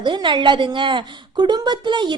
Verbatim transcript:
அது நல்லதுங்க. குடும்பத்துல